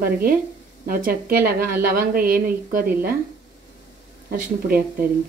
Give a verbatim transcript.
ಸಾಂಬಾರಿಗೆ ನಾವು ಚಕ್ಕೆ ಲಗ ಲವಂಗ ಏನು ಇಕ್ಕೋದಿಲ್ಲ. ಅರಿಶಿನ ಪುಡಿ ಹಾಕ್ತಾಯಿದ್ದೀನಿ.